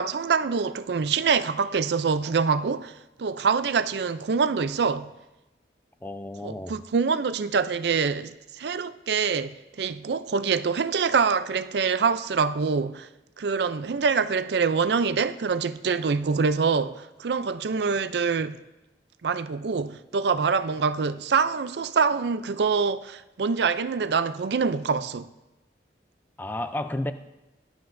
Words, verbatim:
성당도 조금 시내에 가깝게 있어서 구경하고 또 가우디가 지은 공원도 있어. 거- 어, 그 공원도 진짜 되게 새롭게 돼 있고 거기에 또 헨젤과 그레텔 하우스라고 그런 헨젤과 그레텔의 원형이 된 그런 집들도 있고 그래서 그런 건축물들 많이 보고 너가 말한 뭔가 그 싸움, 소싸움 그거 뭔지 알겠는데 나는 거기는 못 가봤어. 아, 아, 근데